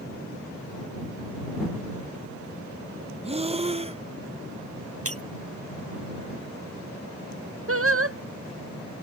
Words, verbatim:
(no speech)